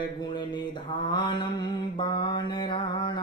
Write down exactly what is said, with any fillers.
गुणनिधानं वानराणां